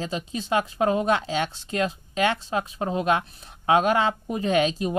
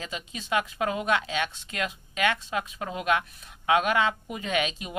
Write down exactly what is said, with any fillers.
तो किस अक्ष पर होगा, एक्स के एक्स अक्ष पर होगा। अगर आपको जो है कि